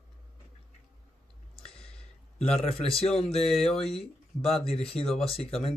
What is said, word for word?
La reflexión de hoy va dirigido básicamente